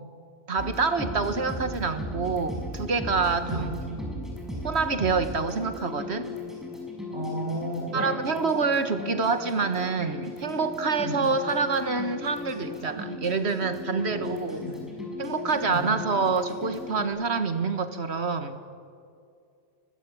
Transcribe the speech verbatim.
답이 따로 있다고 생각하진 않고 두 개가 좀 혼합이 되어 있다고 생각하거든. 어... 사람은 행복을 줬기도 하지만은 행복해서 살아가는 사람들도 있잖아. 예를 들면 반대로 행복하지 않아서 죽고 싶어하는 사람이 있는 것처럼